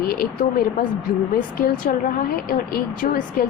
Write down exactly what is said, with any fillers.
एक तो मेरे पास ब्लू में स्किल चल रहा है और एक जो स्किल